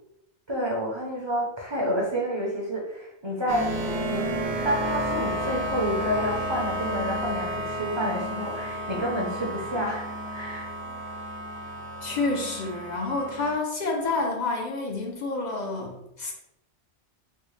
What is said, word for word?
对，我跟你说太恶心了，尤其是你在你当他是你最后一个要换的那个，然后你要去吃饭的时候，你根本吃不下。确实，然后他现在的话，因为已经做了